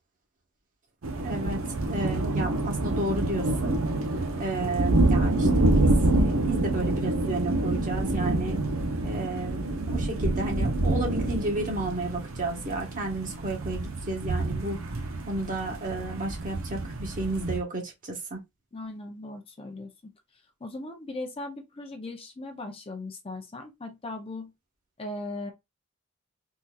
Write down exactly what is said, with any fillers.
Evet, eee, ya, aslında doğru diyorsun. Eee, ya, işte, biz biz de böyle biraz üzerine koyacağız. Yani, eee, o şekilde, hani, olabildiğince verim almaya bakacağız ya. Kendimiz koya koya gideceğiz. Yani bu konuda, eee, başka yapacak bir şeyimiz de yok açıkçası. Aynen, doğru söylüyorsun. O zaman bireysel bir proje geliştirmeye başlayalım istersen. Hatta bu, eee